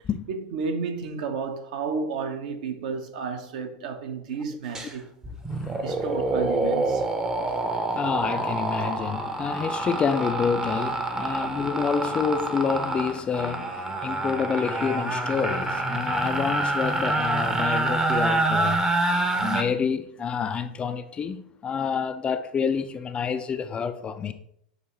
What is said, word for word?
It made me think about how ordinary peoples are swept up in these massive historical events. Ah, I can imagine. Uh, history can be brutal, uh, but it also full of these uh, incredible human stories. Uh, I once read a biography of uh, Mary uh, Antoinette uh, that really humanized her for me.